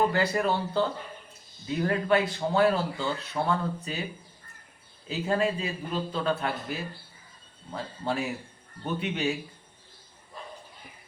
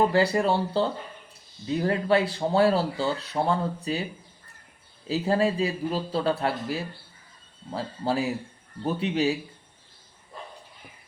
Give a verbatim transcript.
ব্যাসের অন্তর divide by সময়ের অন্তর সমান হচ্ছে এইখানে যে দূরত্বটা থাকবে মানে গতিবেগ